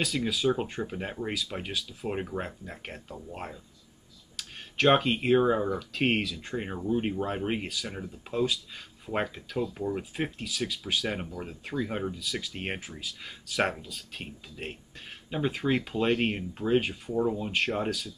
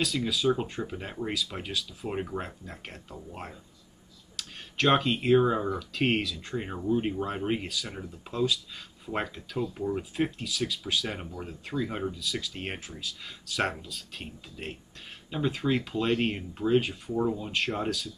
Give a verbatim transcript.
missing a circle trip in that race by just the photograph neck at the wire. Jockey Ira Ortiz and trainer Rudy Rodriguez centered the post, whacked the tote board with fifty-six percent of more than three hundred sixty entries saddled as a team to date. Number three, Palladian Bridge, a four to one shot, is